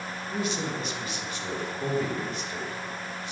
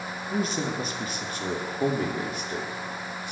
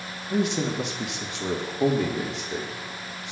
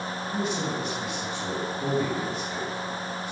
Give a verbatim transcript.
There must be some sort of homing instinct.